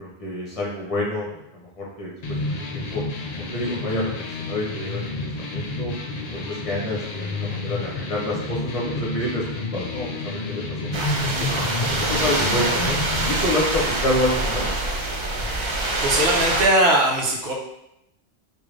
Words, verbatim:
Creo que es algo bueno, a lo mejor que después de mucho tiempo, como te digo, no hayas reflexionado y te llevas en pensamiento, o pues que hagas de alguna manera de arreglar las cosas antes de pedirles disculpas, ¿no? A pesar de que le pasó. Es algo bueno, ¿no? ¿Y tú lo has practicado algo más? Pues solamente a, a mi psicólogo